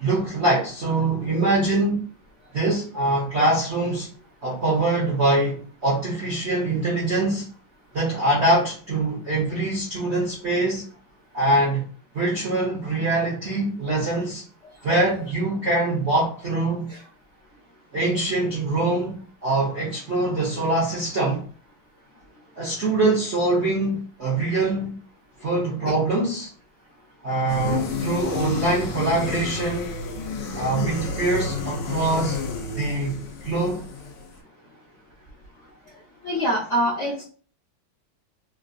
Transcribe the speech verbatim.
look like. So imagine this uh, classrooms are powered by artificial intelligence that adapt to every student's pace, and virtual reality lessons where you can walk through ancient Rome or explore the solar system. A student solving a real world problems uh, through online collaboration uh, with peers across the globe. Yeah, uh, it's